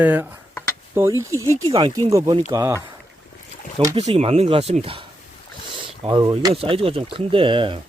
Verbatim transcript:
에, 또 이끼, 이끼가 안 낀 거 보니까 정피색이 맞는 것 같습니다. 아유, 이건 사이즈가 좀 큰데